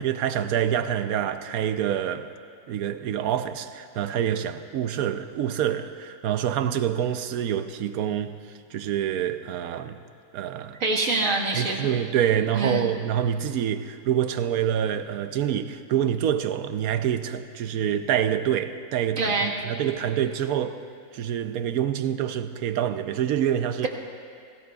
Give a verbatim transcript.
因为他想在亚特兰大开一个一个一个 office， 然后他也想物色人物色人，然后说他们这个公司有提供就是呃呃培训啊那些，嗯对，然后嗯然后你自己如果成为了呃经理，如果你做久了，你还可以成就是带一个队带一个团，然后对这个团队之后就是那个佣金都是可以到你那边，所以就有点像是